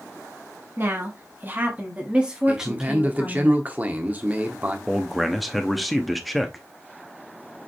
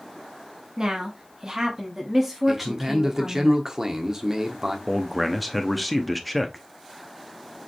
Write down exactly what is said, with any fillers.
Now, it happened that misfortune came upon him. It meant that the general claims made by... Old Grannis had received his check.